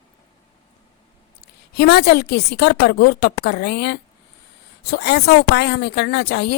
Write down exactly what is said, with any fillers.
हिमाचल के शिखर पर घोर तप कर रहे हैं। सो ऐसा उपाय हमें करना चाहिए